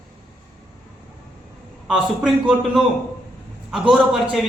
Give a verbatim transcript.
ఆ సుప్రీంకోర్టును అగౌరవపరిచే